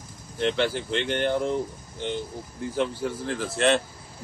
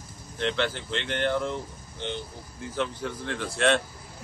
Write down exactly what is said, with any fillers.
ਪੈਸੇ ਖੋਏ ਗਏ। ਔਰ ਪੁਲਿਸ ਅਫਸਰਸ ਨੇ ਦੱਸਿਆ